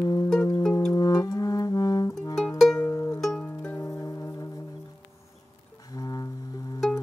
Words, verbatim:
(no speech)